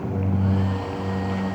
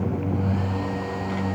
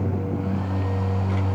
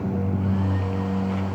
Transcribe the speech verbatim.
(no speech)